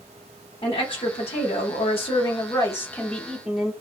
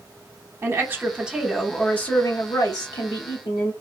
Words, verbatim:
An extra potato or a serving of rice can be eaten in